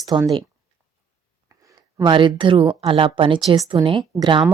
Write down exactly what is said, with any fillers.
వారిద్దరూ అలా పనిచేస్తూనే గ్రామ